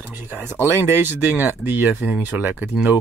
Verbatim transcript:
de muziek uit. Alleen deze dingen, die uh, vind ik niet zo lekker. Die no